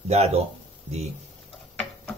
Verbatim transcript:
dato di